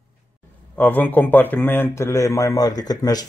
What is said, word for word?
Având compartimentele mai mari decât mi-aș